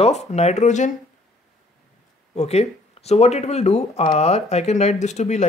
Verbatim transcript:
of nitrogen. Okay, so what it will do, R, I can write this to be like